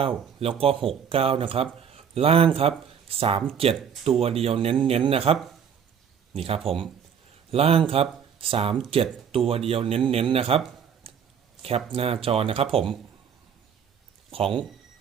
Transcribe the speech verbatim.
แล้วก็หกเก้านะครับล่างครับสามเจ็ดตัวเดียวเน้นๆนะครับนี่ครับผมล่างครับสามเจ็ดตัวเดียวเน้นๆนะครับแคปหน้าจอนะครับผมของ